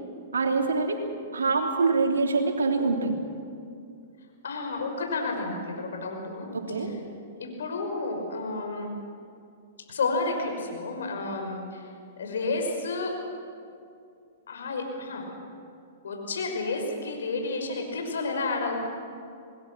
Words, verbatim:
ఆ రేస్ అనేవి హార్మ్ఫుల్ రేడియేషన్ని కలిగి ఉంటాయి. ఒక్కటి నాకు అర్థమైంది ఒక డౌట్. ఓకే. ఇప్పుడు సోలార్ ఎక్లిప్స్లో రేస్ వచ్చే రేస్కి రేడియేషన్ ఎక్లిప్స్ వల్ల ఎలా యాడ్ అవుతుంది?